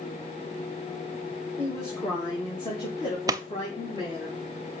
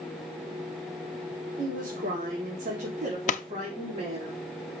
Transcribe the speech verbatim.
He was crying in such a pitiful, frightened manner.